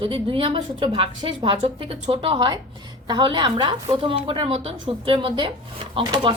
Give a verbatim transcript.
যদি দুই নম্বর সূত্র ভাগশেষ ভাজক থেকে ছোট হয় তাহলে আমরা প্রথম অঙ্কটার মতন সূত্রের মধ্যে অঙ্ক